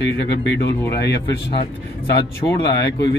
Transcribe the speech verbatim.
अगर बेडोल हो रहा है या फिर साथ साथ छोड़ रहा है कोई भी